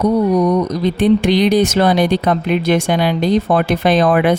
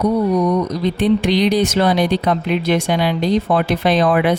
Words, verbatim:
Within three డేస్లో అనేది complete చేశానండి. Forty five orders